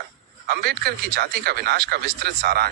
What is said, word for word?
अंबेडकर की जाति का विनाश का विस्तृत सारांश।